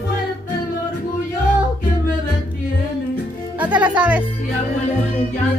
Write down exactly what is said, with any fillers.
fuerte el orgullo que me detiene. ¿No te la sabes?